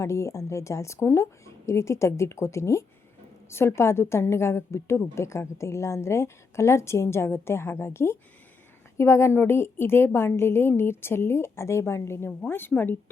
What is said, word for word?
ಮಾಡಿ ಅಂದರೆ ಜಾಲಿಸ್ಕೊಂಡು ಈ ರೀತಿ ತೆಗೆದಿಟ್ಕೋತೀನಿ. ಸ್ವಲ್ಪ ಅದು ತಣ್ಣಗಾಗಕ್ಕೆ ಬಿಟ್ಟು ರುಬ್ಬಬೇಕಾಗುತ್ತೆ, ಇಲ್ಲಾಂದರೆ ಕಲರ್ ಚೇಂಜ್ ಆಗುತ್ತೆ. ಹಾಗಾಗಿ ಇವಾಗ ನೋಡಿ ಇದೇ ಬಾಣಲಿಲಿ ನೀರು ಚೆಲ್ಲಿ ಅದೇ ಬಾಣಲಿನ ವಾಶ್ ಮಾಡಿಟ್ಟು